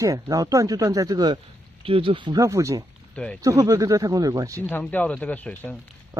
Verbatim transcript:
电，然后断就断在这个就是这浮漂附近。对，这会不会跟这个太空队有关系？经常掉的这个水深。